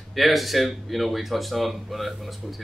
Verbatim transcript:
Yeah, as you said, you know, we touched on when I when I spoke to you